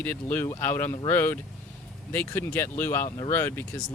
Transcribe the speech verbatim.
Lou out on the road. They couldn't get Lou out on the road because